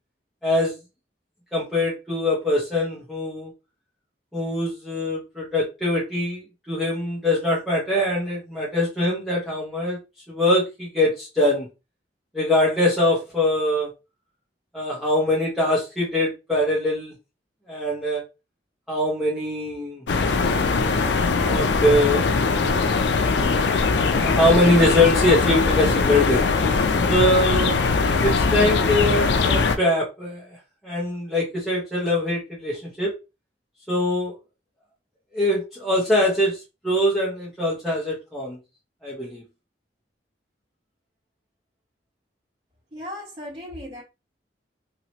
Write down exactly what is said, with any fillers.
as compared to a person who whose uh, productivity to him does not matter, and it matters to him that how much work he gets done, regardless of uh, uh, how many tasks he did parallel, and uh, how many like uh, how many results he achieved in a single day. So it's like uh, a trap, uh, and like you said, it's a love hate relationship. So it also has its pros and it also has its cons, I believe. Yeah, certainly. That